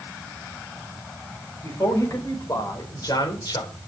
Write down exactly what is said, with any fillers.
Before he could reply, Johnny chuckled.